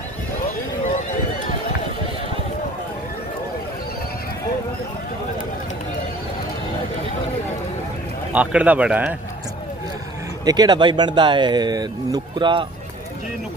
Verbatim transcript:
आकड़ दा बड़ा है। ये केड़ा भाई बनता है नुकरा?